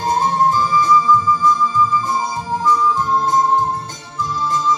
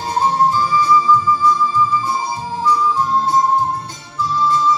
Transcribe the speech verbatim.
(no speech)